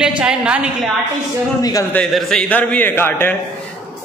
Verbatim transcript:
चाहे ना निकले, आटे जरूर निकलते इधर से, इधर भी एक आट है।